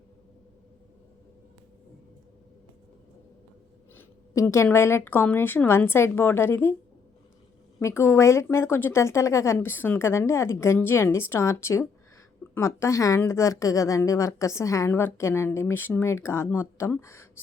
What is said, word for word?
Pink and violet combination, one side border. ఇది మీకు violet మీద కొంచెం తెల్ల తెల్లగా కనిపిస్తుంది కదండి, అది గంజి అండి, స్టార్చ్. మొత్తం హ్యాండ్ వర్క్ కదండి, వర్కర్స్ హ్యాండ్ వర్కేనండి, మిషన్ మేడ్ కాదు మొత్తం.